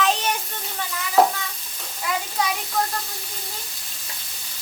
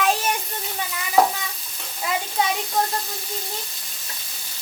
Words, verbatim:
Fry చేస్తుంది మా నాన్నమ్మ. అది కర్రీ కోసం ఉంచింది.